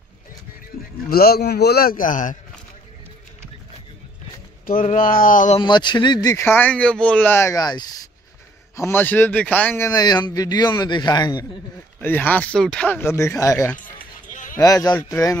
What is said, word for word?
Blog में बोला क्या है तो हम मछली दिखाएंगे बोल रहा है गाइस। हम मछली दिखाएंगे नहीं, हम वीडियो में दिखाएंगे। यहाँ से उठा कर दिखाएगा। चल ट्रेन